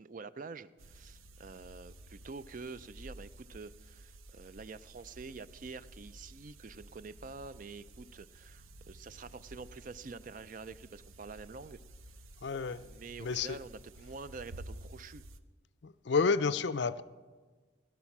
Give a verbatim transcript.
ou à la plage, euh, plutôt que se dire, bah, écoute, euh, là il y a Français, il y a Pierre qui est ici, que je ne connais pas, mais écoute, euh, ça sera forcément plus facile d'interagir avec lui parce qu'on parle la même langue. Ouais, ouais. Mais au mais final, c'est... on a peut-être moins d'atomes crochus. Ouais, ouais, bien sûr, mais après...